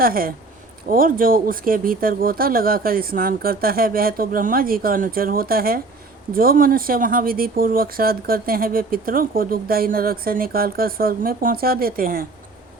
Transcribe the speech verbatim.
सकता है, और जो उसके भीतर गोता लगाकर स्नान करता है वह तो ब्रह्मा जी का अनुचर होता है। जो मनुष्य वहाँ विधि पूर्वक श्राद्ध करते हैं वे पितरों को दुखदायी नरक से निकालकर स्वर्ग में पहुँचा देते हैं।